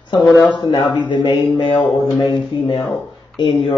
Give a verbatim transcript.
someone else to now be the main male or the main female in your